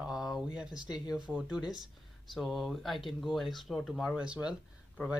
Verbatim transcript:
Uh, we have to stay here for two days, so I can go and explore tomorrow as well, provided